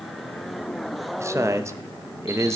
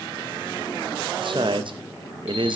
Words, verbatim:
That's right. It is